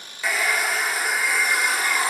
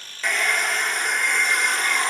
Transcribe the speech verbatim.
(no speech)